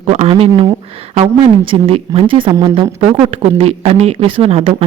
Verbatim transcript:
ఆమెను అవమానించింది, మంచి సంబంధం పోగొట్టుకుంది అని విశ్వనాథం